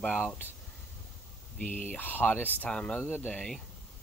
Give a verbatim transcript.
about the hottest time of the day.